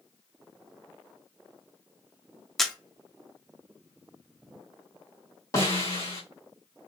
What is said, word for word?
(no speech)